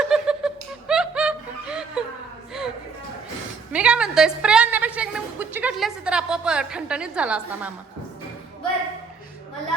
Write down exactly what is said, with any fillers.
मी काय म्हणतोय, स्प्रे आणण्यापेक्षा एकदम गुच्ची घातली असते तर आपोआप ठणठणीत झाला असता मामा.